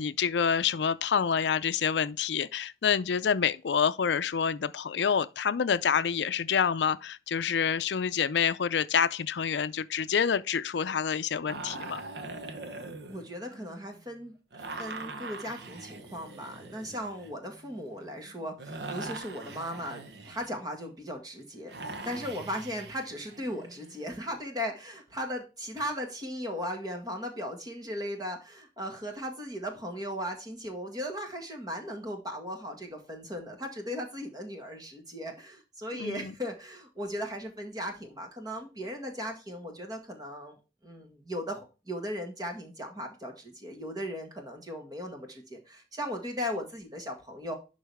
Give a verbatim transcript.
你这个什么胖了呀这些问题。那你觉得在美国，或者说你的朋友，他们的家里也是这样吗？就是兄弟姐妹或者家庭成员就直接地指出他的一些问题吗？我觉得可能还分分各个家庭情况吧。那像我的父母来说，尤其是我的妈妈，她讲话就比较直接。但是我发现她只是对我直接，她对待她的其他的亲友啊，远房的表亲之类的，呃，和她自己的朋友啊、亲戚，我觉得她还是蛮能够把握好这个分寸的，她只对她自己的女儿直接。所以嗯。我觉得还是分家庭吧，可能别人的家庭，我觉得可能，嗯，有的有的人家庭讲话比较直接，有的人可能就没有那么直接。像我对待我自己的小朋友